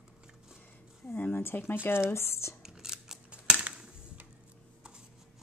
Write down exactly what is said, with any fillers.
And I'm going to take my ghost.